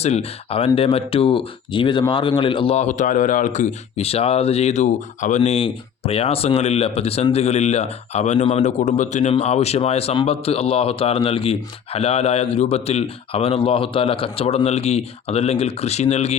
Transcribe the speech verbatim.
അവൻ്റെ മറ്റു ജീവിതമാർഗങ്ങളിൽ അല്ലാഹു തആല ഒരാൾക്ക് വിശാലത ചെയ്തു, അവന് പ്രയാസങ്ങളില്ല, പ്രതിസന്ധികളില്ല, അവനും അവൻ്റെ കുടുംബത്തിനും ആവശ്യമായ സമ്പത്ത് അല്ലാഹു തആല നൽകി, ഹലാലായ രൂപത്തിൽ അവൻ അല്ലാഹു തആല കച്ചവടം നൽകി, അതല്ലെങ്കിൽ കൃഷി നൽകി,